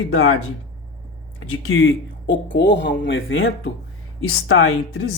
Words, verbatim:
probabilidade de que ocorra um evento está entre